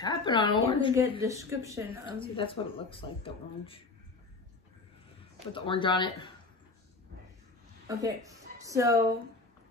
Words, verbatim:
Tapping on orange. You get a description of. See, that's what it looks like, the orange. With the orange on it. Okay, so